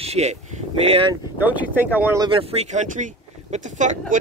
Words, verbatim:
shit. Man, don't you think I want to live in a free country? What the fuck? What